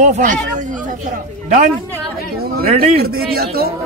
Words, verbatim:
done ready कर दे दिया तो